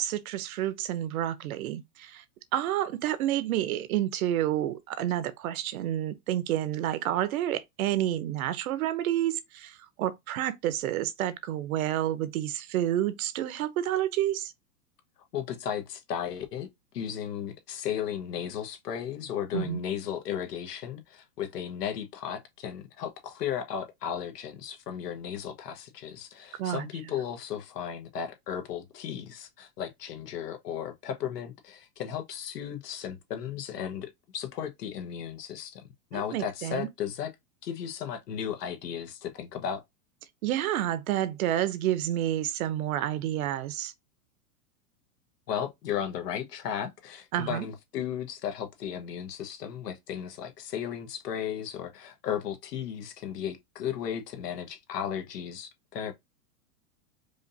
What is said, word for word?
citrus fruits and broccoli. Uh, that made me into another question, thinking like, are there any natural remedies or practices that go well with these foods to help with allergies? Well, besides diet, using saline nasal sprays or doing Mhm. nasal irrigation with a neti pot can help clear out allergens from your nasal passages. Some Gotcha. people also find that herbal teas, like ginger or peppermint, can help soothe symptoms and support the immune system. That Now, with makes that sense. said, does that give you some uh, new ideas to think about? Yeah, that does gives me some more ideas. Well, you're on the right track. Uh-huh. Combining foods that help the immune system with things like saline sprays or herbal teas can be a good way to manage allergies. Ver-